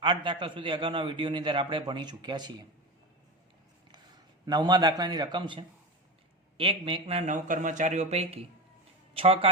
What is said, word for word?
આઠ દાખલા સુધી અગાઉના વિડીયોની અંદર આપણે ભણી ચૂક્યા છીએ. નવમા દાખલાની રકમ છે એક બેંકના નવ કર્મચારીઓ પૈકી છ